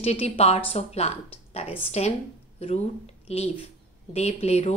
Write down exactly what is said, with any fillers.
vegetative parts of plant, that is stem, root, leaf. They play role